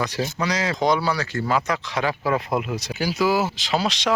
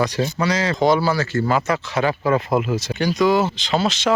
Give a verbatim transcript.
আছে, মানে ফল মানে কি মাথা খারাপ করা ফল হয়েছে। কিন্তু সমস্যা